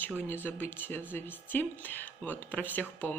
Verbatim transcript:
Ничего не забыть завести. Вот, про всех помню.